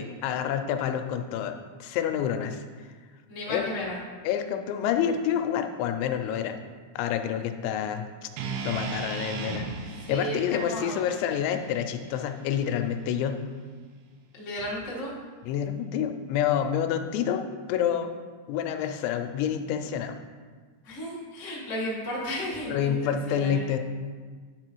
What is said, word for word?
agarrarte a palos con todo. Cero neuronas. Ni más ni menos. El campeón más divertido de jugar, o al menos lo era. Ahora creo que está... lo mataron en el meta. Y aparte que de por sí su personalidad entera chistosa, es literalmente yo. ¿Literalmente tú? Literalmente yo. Me veo, me veo tontito, pero buena persona, bien intencionado. Lo que importa es... Lo que importa es la intención.